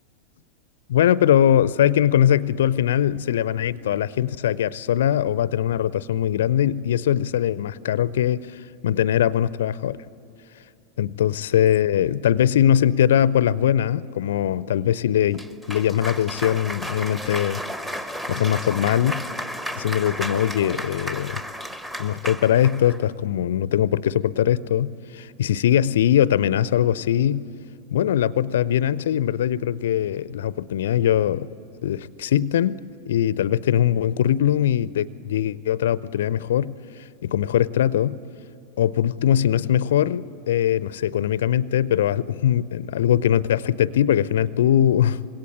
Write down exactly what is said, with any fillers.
Bueno, pero sabes que con esa actitud al final se le van a ir, toda la gente se va a quedar sola o va a tener una rotación muy grande y eso le sale más caro que mantener a buenos trabajadores. Entonces, tal vez si no se entierra por las buenas, como tal vez si le, le llama la atención, obviamente de forma formal, diciéndole como, oye, eh, no estoy para esto, estás como, no tengo por qué soportar esto. Y si sigue así o te amenaza o algo así, bueno, la puerta es bien ancha y en verdad yo creo que las oportunidades yo, eh, existen y tal vez tienes un buen currículum y te llegue otra oportunidad mejor y con mejores tratos. O por último, si no es mejor, eh, no sé, económicamente, pero al- un- algo que no te afecte a ti, porque al final tú